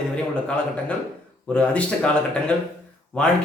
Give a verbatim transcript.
இதுவரை உள்ள காலகட்டங்கள் ஒரு அதிர்ஷ்ட காலகட்டங்கள். வாழ்க்கை